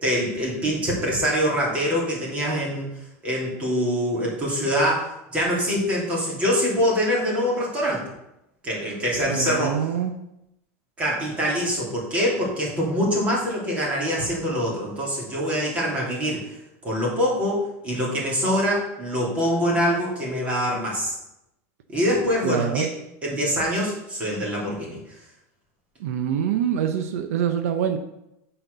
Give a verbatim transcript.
el, el pinche empresario ratero que tenías en, en, tu, en tu ciudad ya no existe, entonces yo sí puedo tener de nuevo un restaurante, que, que se cerró. Capitalizo, ¿por qué? Porque esto es mucho más de lo que ganaría haciendo lo otro, entonces yo voy a dedicarme a vivir con lo poco y lo que me sobra lo pongo en algo que me va a dar más. Y después, bueno, en diez años soy el del Lamborghini. Mm, eso, es, eso suena bueno.